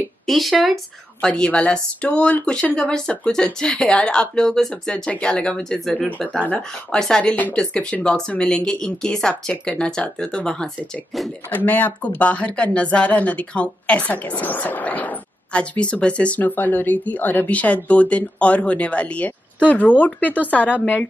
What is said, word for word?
T shirts और ये वाला स्टोल, कुशन कवर, सब कुछ अच्छा है यार। आप लोगों को सबसे अच्छा क्या लगा मुझे ज़रूर बताना, और सारे लिंक डिस्क्रिप्शन बॉक्स में मिलेंगे, इन केस आप चेक करना चाहते हो तो वहां से चेक कर लेना। और मैं आपको बाहर का नज़ारा न दिखाऊं, ऐसा कैसे हो सकता है। आज भी सुबह से स्नोफॉल हो रही थी और अभी शायद दो दिन और होने वाली है। तो रोड पे तो सारा मेल्ट